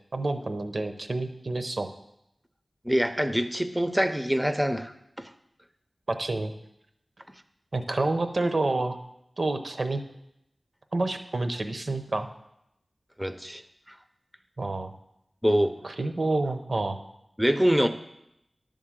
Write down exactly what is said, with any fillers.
한 번 봤는데 재밌긴 했어. 근데 약간 유치 뽕짝이긴 하잖아. 마치 그런 것들도 또 재밌 한 번씩 보면 재밌으니까. 그렇지. 어. 뭐 그리고 어 외국 영